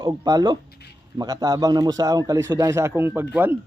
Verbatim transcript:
og palo. Makatabang na mo sa akong kalisod sa akong pagkuan.